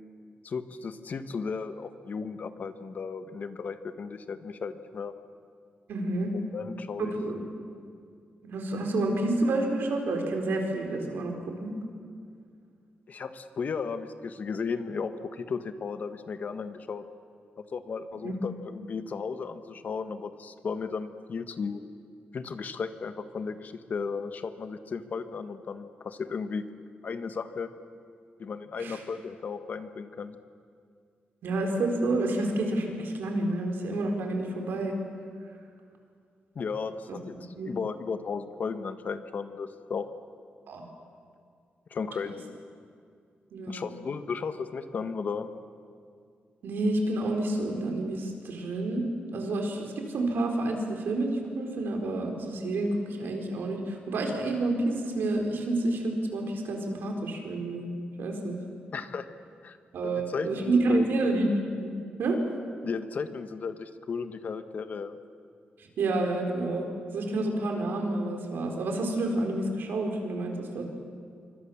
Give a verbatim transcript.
zu, das zielt zu sehr auf Jugend ab halt und da in dem Bereich befinde ich halt mich halt nicht mehr. Im Mhm. Moment schaue ich Okay. Hast du hast du One Piece zum Beispiel geschaut? Weil ich kenne sehr viele, die das immer noch gucken. Ich habe es früher hab ich's ges- gesehen, ja, auf Pokito T V, da habe ich es mir gerne angeschaut. Habe es auch mal versucht, dann Mhm. irgendwie zu Hause anzuschauen, aber das war mir dann viel zu, viel zu gestreckt einfach von der Geschichte. Da schaut man sich zehn Folgen an und dann passiert irgendwie eine Sache, die man in einer Folge hätte auch reinbringen können. Ja, ist das so? Ich das geht ja schon echt lange, ne? Das ist ja immer noch lange nicht vorbei. Ja, das hat jetzt über, über tausend Folgen anscheinend schon. Das ist auch schon crazy. Ja. Du schaust, du, du schaust das nicht an, oder? Nee, ich bin auch nicht so in Animes drin. Also ich, es gibt so ein paar vereinzelte Filme, die ich cool finde, aber so Serien gucke ich eigentlich auch nicht. Wobei ich eigentlich One Piece ist mir, ich finde ich find One Piece ganz sympathisch irgendwie. Ich weiß nicht. Aber Die also ich finde die Zeichnungen, Charaktere, die. Hä? die, die Zeichnungen sind halt richtig cool und die Charaktere. Ja, ja, genau. Also ich kenne so ein paar Namen, aber das war's. Aber was hast du denn für Animes geschaut, wenn du meintest, was?